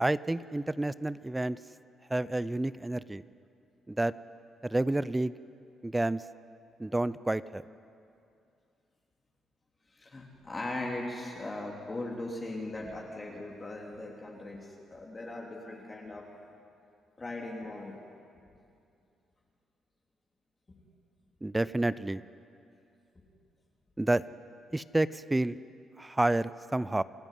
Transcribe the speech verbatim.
I think international events have a unique energy that regular league games don't quite have. And it's uh, cool to seeing that athlete represent their countries. Uh, there are different kind of pride involved. Definitely, the stakes feel higher somehow.